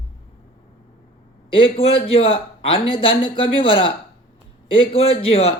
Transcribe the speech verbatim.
एक वेळ जेव्हा अन्नधान्य कमी भरा, एक वेळ जेव्हा